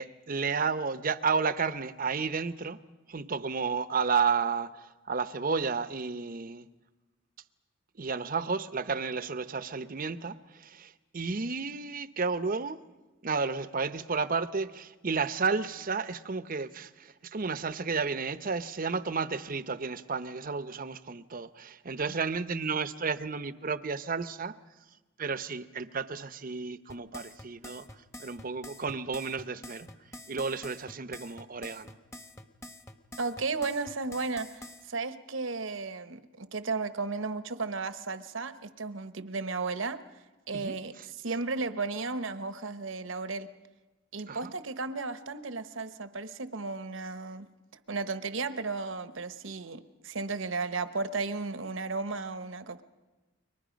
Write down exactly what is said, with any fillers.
le hago, ya hago la carne ahí dentro, junto como a la, a la cebolla y, y a los ajos. La carne le suelo echar sal y pimienta. ¿Y qué hago luego? Nada, los espaguetis por aparte. Y la salsa es como que... Es como una salsa que ya viene hecha, es, se llama tomate frito aquí en España, que es algo que usamos con todo. Entonces realmente no estoy haciendo mi propia salsa, pero sí, el plato es así como parecido, pero un poco, con un poco menos de esmero. Y luego le suelo echar siempre como orégano. Ok, bueno, esa es buena. ¿Sabes qué, qué te recomiendo mucho cuando hagas salsa? Este es un tip de mi abuela. Eh, uh-huh. Siempre le ponía unas hojas de laurel. Y posta Ajá. que cambia bastante la salsa, parece como una, una tontería, pero, pero sí siento que le, le aporta ahí un, un aroma, una